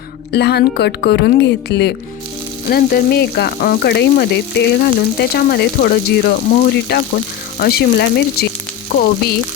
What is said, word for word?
लहान कट करून घेतले. नंतर मी एका कढईमध्ये तेल घालून त्याच्यामध्ये थोडं जिरं, मोहरी टाकून शिमला मिरची, कोबी